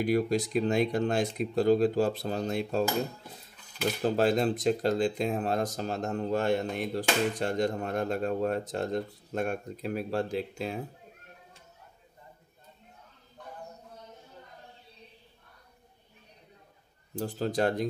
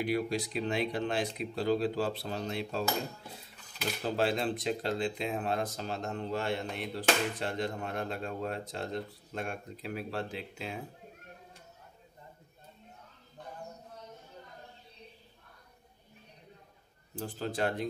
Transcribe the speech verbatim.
Video को skip नहीं करना, स्किप करोगे तो आप समझ नहीं पाओगे। दोस्तों पहले हम चेक कर लेते हैं हमारा समाधान हुआ या नहीं। दोस्तों ये चार्जर हमारा लगा हुआ है, चार्जर लगा करके हम एक बार देखते हैं। दोस्तों चार्जिंग